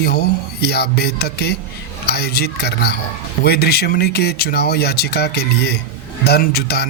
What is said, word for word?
हो या बैठकें आयोजित करना हो। वैध ऋषिमुनि के चुनाव याचिका के लिए धन जुटाने